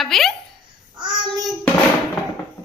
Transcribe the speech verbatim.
যাবে?